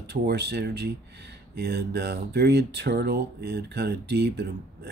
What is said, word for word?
Taurus energy, and uh, very internal and kind of deep and